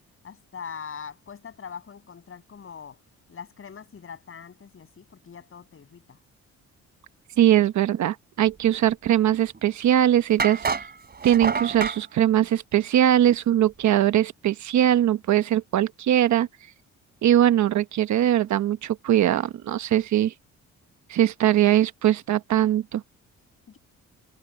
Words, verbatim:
hasta cuesta trabajo encontrar como las cremas hidratantes y así, porque ya todo te irrita. Sí, es verdad. Hay que usar cremas especiales. Ellas tienen que usar sus cremas especiales, su bloqueador especial, no puede ser cualquiera. Y bueno, requiere de verdad mucho cuidado. No sé si, si estaría dispuesta a tanto.